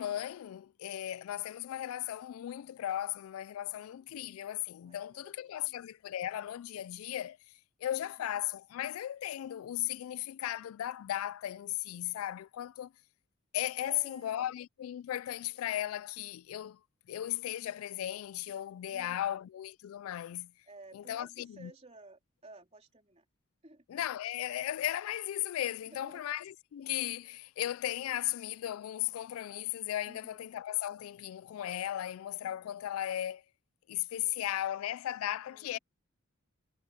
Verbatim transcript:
mãe, eh, nós temos uma relação muito próxima, uma relação incrível, assim. Então, tudo que eu posso fazer por ela no dia a dia, eu já faço. Mas eu entendo o significado da data em si, sabe? O quanto é, é simbólico e importante para ela que eu, eu esteja presente, eu dê algo e tudo mais. É, por Então, mais que assim, seja. Ah, pode terminar. não, é- é- era mais isso mesmo. Então, por mais assim, que eu tenha assumido alguns compromissos, eu ainda vou tentar passar um tempinho com ela e mostrar o quanto ela é especial nessa data que é